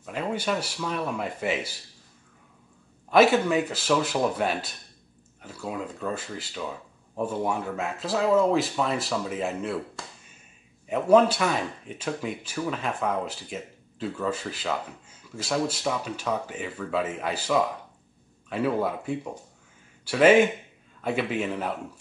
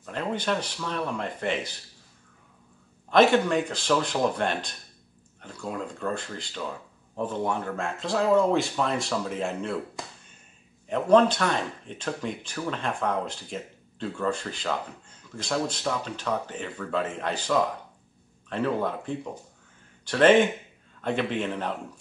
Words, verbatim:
but I always had a smile on my face. I could make a social event out of going to the grocery store or the laundromat, because I would always find somebody I knew. At one time, it took me two and a half hours to get do grocery shopping, because I would stop and talk to everybody I saw. I knew a lot of people. Today, I can be in and out in